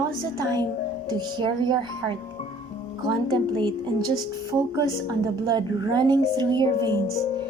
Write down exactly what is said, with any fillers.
Now's the time to hear your heart, contemplate, and just focus on the blood running through your veins